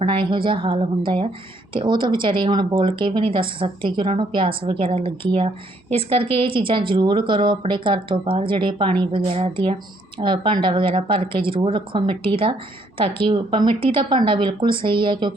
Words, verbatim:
ਆਪਣਾ ਇਹੋ ਜਿਹਾ ਹਾਲ ਹੁੰਦਾ ਆ। ਅਤੇ ਉਹ ਤਾਂ ਵਿਚਾਰੇ ਹੁਣ ਬੋਲ ਕੇ ਵੀ ਨਹੀਂ ਦੱਸ ਸਕਦੇ ਕਿ ਉਹਨਾਂ ਨੂੰ ਪਿਆਸ ਵਗੈਰਾ ਲੱਗੀ ਆ। ਇਸ ਕਰਕੇ ਇਹ ਚੀਜ਼ਾਂ ਜ਼ਰੂਰ ਕਰੋ, ਆਪਣੇ ਘਰ ਤੋਂ ਬਾਹਰ ਜਿਹੜੇ ਪਾਣੀ ਵਗੈਰਾ ਦੀਆਂ ਭਾਂਡਾ ਵਗੈਰਾ ਭਰ ਕੇ ਜ਼ਰੂਰ ਰੱਖੋ ਮਿੱਟੀ ਦਾ, ਤਾਂ ਕਿ ਮਿੱਟੀ ਦਾ ਭਾਂਡਾ ਬਿਲਕੁਲ ਸਹੀ ਹੈ ਕਿਉਂਕਿ